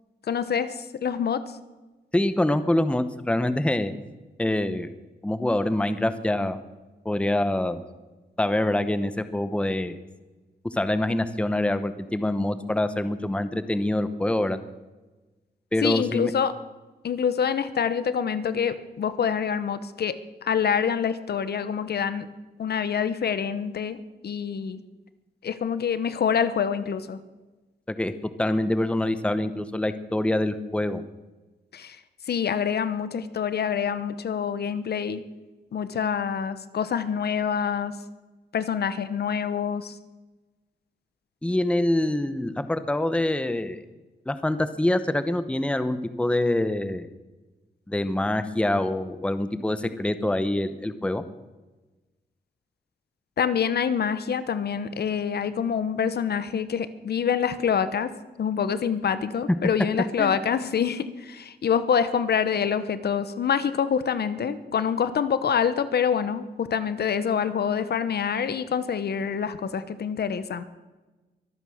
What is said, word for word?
¿Conoces los mods? Sí, conozco los mods. Realmente, eh, como jugador en Minecraft ya podría saber, ¿verdad? Que en ese juego puedes usar la imaginación, agregar cualquier tipo de mods para hacer mucho más entretenido el juego, ¿verdad? Sí, Pero sí me... incluso, incluso en Stardew te comento que vos podés agregar mods que alargan la historia, como que dan una vida diferente y es como que mejora el juego incluso. O sea que es totalmente personalizable incluso la historia del juego. Sí, agrega mucha historia, agrega mucho gameplay, muchas cosas nuevas, personajes nuevos. Y en el apartado de la fantasía, ¿será que no tiene algún tipo de, de magia o, o algún tipo de secreto ahí el, el juego? También hay magia, también eh, hay como un personaje que vive en las cloacas, es un poco simpático, pero vive en las cloacas, sí. Y vos podés comprar de él objetos mágicos justamente, con un costo un poco alto, pero bueno, justamente de eso va el juego de farmear y conseguir las cosas que te interesan.